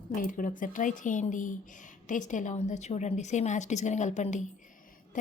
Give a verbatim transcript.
మీరు కూడా ఒకసారి ట్రై చేయండి. టేస్ట్ ఎలా ఉందో చూడండి. సేమ్ యాజ్ ఇట్ ఈస్గానే కలపండి.